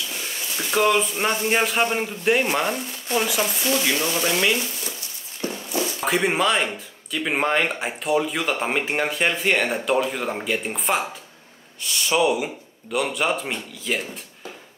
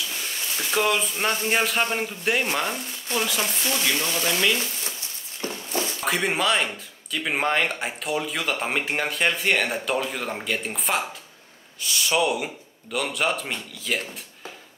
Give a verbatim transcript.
because nothing else happening today, man. Only some food, you know what I mean? Keep in mind, keep in mind, I told you that I'm eating unhealthy and I told you that I'm getting fat. So, don't judge me yet.